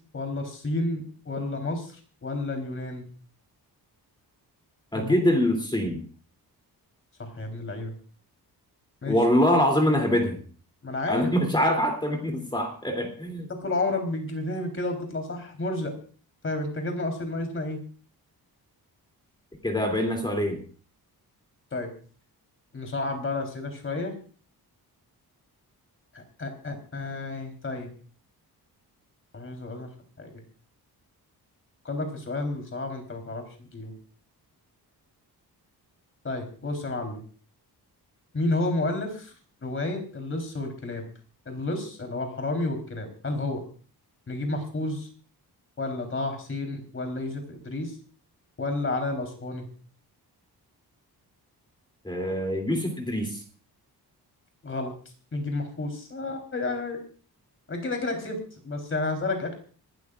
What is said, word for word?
ولا الصين ولا مصر ولا اليونان؟ اكيد الصين. صح يا ابن اللعيبة. ماشي. والله العظيم انا هبدها. ما انا انا عارف. مش عارف حتى مين الصح. انت طول عمرك بتجيب كده وبتطلع صح مرزق. طيب انت كده ناقص ناقصنا ايه؟ كده باقي لنا سؤالين. طيب نصعب بقى الأسئلة شوية. أه أه أه. طيب عايز أقول لك حاجة. أفكر لك في سؤال صعب أنت ما تعرفش تجيبه. طيب بص يا معلم، مين هو مؤلف رواية اللص والكلاب؟ اللص اللي هو الحرامي والكلاب، هل هو نجيب محفوظ ولا طه حسين ولا يوسف إدريس ولا علاء الأسواني؟ آه يوسف ادريس. غلط، نجيب محفوظ. آه يعني أنا كده كده كسبت، بس يعني هسألك